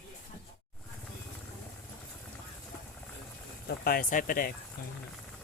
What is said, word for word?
ต่อไปใส่ปลาแดก